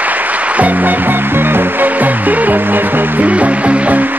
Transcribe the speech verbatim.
(no speech)